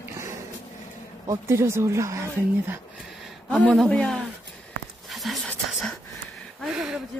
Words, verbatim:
엎드려서 올라와야 됩니다. 어머나, 뭐야. 자자자자자. 아이고, 할아버지.